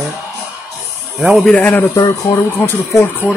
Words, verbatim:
And that will be the end of the third quarter. We're going to the fourth quarter.